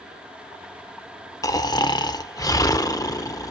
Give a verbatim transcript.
(no speech)